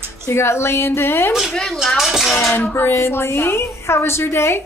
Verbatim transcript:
You got Landon. It was very loud. And Brindley. How was your day?